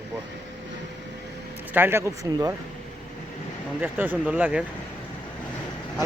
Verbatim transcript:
স্টাইলটা খুব সুন্দর, দেখতেও সুন্দর লাগে।